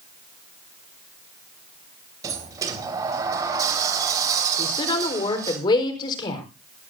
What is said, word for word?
He stood on the wharf and waved his cap.